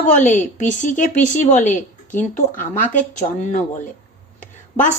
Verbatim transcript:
বলে, পিসিকে পিসি বলে, কিন্তু আমাকে চন্ন বলে। বাস